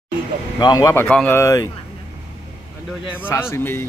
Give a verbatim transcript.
Ngon quá bà con ơi. Sashimi.